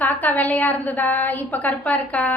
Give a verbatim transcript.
காக்கா வெள்ளையா இருந்ததா, இப்ப கருப்பா இருக்கா?